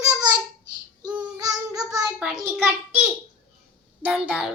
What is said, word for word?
పట్టి కట్టి దండాలు